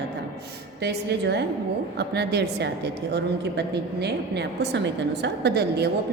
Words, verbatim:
था, तो इसलिए जो है वो अपना देर से आते थे और उनकी पत्नी ने अपने आप को समय के अनुसार बदल दिया। वो